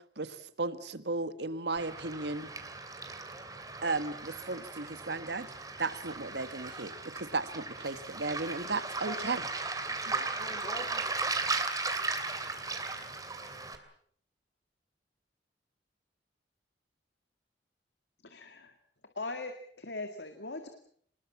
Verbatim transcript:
responsible, in my opinion, um, response to his granddad, that's not what they're going to hear, because that's not the place that they're in, and that's okay. I care so. Why do